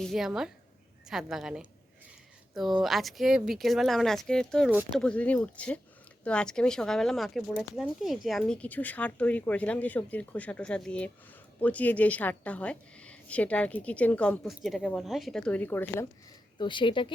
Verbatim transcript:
এই যে আমার ছাদ বাগানে। তো আজকে বিকেলবেলা মানে আজকে তো রোদ তো প্রতিদিনই উঠছে, তো আজকে আমি সকালবেলা মাকে বলেছিলাম কি যে আমি কিছু সার তৈরি করেছিলাম, যে সবজির খোসা টোসা দিয়ে পচিয়ে যে সারটা হয় সেটা আর কি, কিচেন কম্পোস্ট যেটাকে বলা হয়, সেটা তৈরি করেছিলাম। তো সেইটাকে